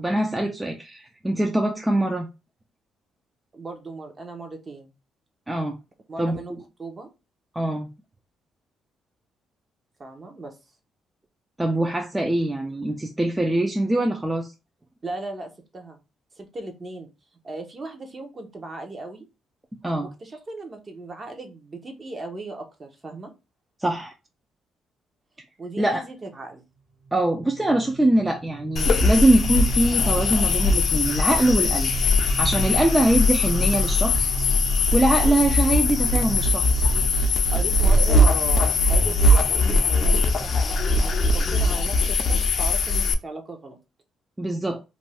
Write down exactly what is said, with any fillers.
طب انا هسألك سؤال، انت ارتبطتي كام مرة؟ برضو مر... انا مرتين، اه مرة طب منهم خطوبة، اه فاهمة؟ بس طب وحاسة ايه يعني، انت ستيل في الريليشن دي ولا خلاص؟ لا لا لا سبتها، سبت الاتنين. آه في واحدة فيهم كنت بعقلي قوي، اه واكتشفت ان لما بتبقي بعقلك بتبقي قوية اكتر، فاهمة؟ صح. ودي لا ميزة العقل. اه بصي انا بشوف ان لا يعني لازم يكون في توازن ما بين الاتنين، العقل والقلب، عشان القلب هيدي حنية للشخص والعقل هيخ- هيدي تفاهم للشخص. قريت مرة حاجة كده بتقول ان انت لما تكوني على نفسك تعرفي ان انت في علاقة غلط. بالظبط.